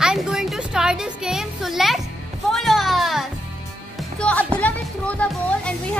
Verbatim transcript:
I'm going to start this game, so let's follow us. So Abdullah will throw the ball and we have